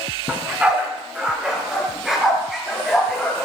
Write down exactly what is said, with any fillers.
(no speech)